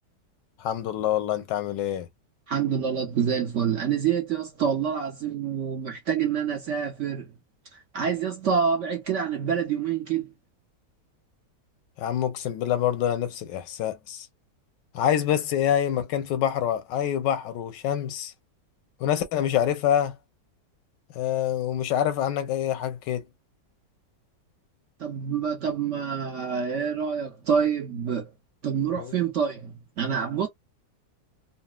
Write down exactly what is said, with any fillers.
الحمد لله، والله انت عامل ايه؟ الحمد لله والله زي الفل. انا زهقت يا اسطى والله العظيم، ومحتاج ان انا اسافر. عايز يا اسطى ابعد كده عن البلد يومين كده. يا عم اقسم بالله برضه انا نفس الاحساس. عايز بس ايه، اي مكان في بحر، اي بحر وشمس وناس انا مش عارفها. آه ومش عارف عنك اي حاجه كده. طب طب ما ايه رايك؟ طيب طب نروح فين؟ طيب انا بص،